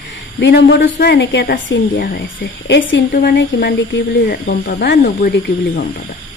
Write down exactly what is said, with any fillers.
B নম্বৰটো চোৱা এনেকৈ এটা চিন দিয়া হৈ আছে এই চিনটো মানে কিমান ডিগ্ৰী বুলি গম পাবা নব্বৈ ডিগ্ৰী বুলি গম পাবা